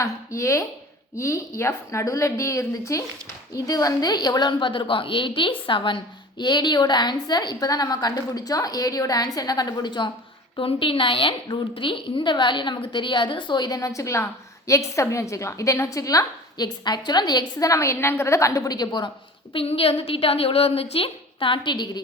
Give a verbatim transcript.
ஏ E F நடுவில் D இருந்துச்சு. இது வந்து எவ்வளோன்னு பார்த்துருக்கோம், எயிட்டி செவன். ஏடியோட ஆன்சர் இப்போ தான் நம்ம கண்டுபிடிச்சோம். ஏடியோட ஆன்சர் என்ன கண்டுபிடிச்சோம், டுவெண்ட்டி நைன் ரூட் த்ரீ. இந்த வேல்யூ நமக்கு தெரியாது. ஸோ இதை என்ன வச்சுக்கலாம், எக்ஸ் அப்படின்னு வச்சுக்கலாம். இதை என்ன வச்சுக்கலாம், எக்ஸ். ஆக்சுவலாக இந்த எக்ஸ் தான் நம்ம என்னங்கிறத கண்டுபிடிக்க போகிறோம். இப்போ இங்கே வந்து தீட்டா வந்து எவ்வளோ இருந்துச்சு, தேர்ட்டி டிகிரி.